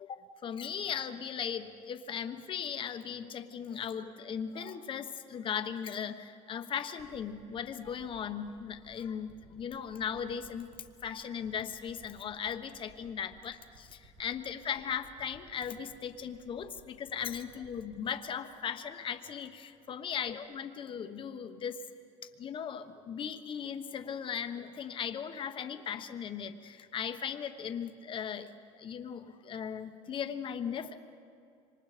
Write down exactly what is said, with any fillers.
For me, I'll be like, if I'm free, I'll be checking out in Pinterest regarding uh, uh, fashion thing, what is going on in, you know, nowadays in fashion industries and all. I'll be checking that one. And if I have time, I'll be stitching clothes because I'm into much of fashion. Actually, for me, I don't want to do this, you know, B E in civil and thing. I don't have any passion in it. I find it in, uh, you know, uh, clearing my nif